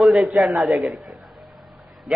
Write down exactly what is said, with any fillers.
बोल दे चढ़ ना जा करके।